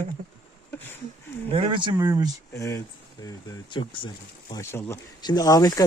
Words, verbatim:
Benim için büyümüş. Evet, evet, evet. Çok güzel. Maşallah. Şimdi Ahmet